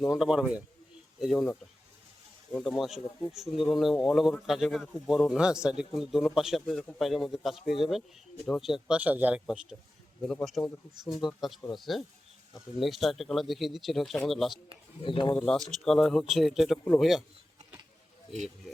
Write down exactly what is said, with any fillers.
ওনাটা মার ভাইয়া, এই যে ওনাটা ওনাটা মাশাআল্লাহ খুব সুন্দর, ওনা অল ওভার কাজের মধ্যে খুব বড় ওনা। হ্যাঁ, সাইডে কিন্তু দোনো পাশে আপনি এরকম পায়ের মধ্যে কাজ পেয়ে যাবেন। এটা হচ্ছে এক পাশ আর আরেক পাশটা, দোনো পাশটার মধ্যে খুব সুন্দর কাজ করা আছে। হ্যাঁ, আপনি নেক্সট আরেকটা কালার দেখিয়ে দিচ্ছি। এটা হচ্ছে আমাদের লাস্ট, এই যে আমাদের লাস্ট কালার হচ্ছে এটা। এটা খুলো ভাইয়া, এই ভাইয়া